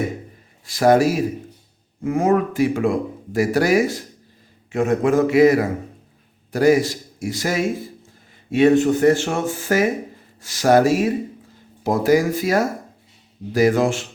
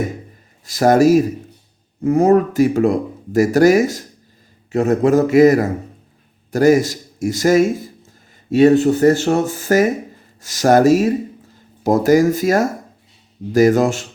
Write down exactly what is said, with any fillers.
salir múltiplo de tres, que os recuerdo que eran tres y seis, y el suceso C, salir potencia de dos.